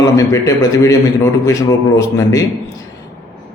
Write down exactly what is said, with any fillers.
మేము పెట్టే ప్రతి వీడియో మీకు నోటిఫికేషన్ రూపంలో వస్తుందండి.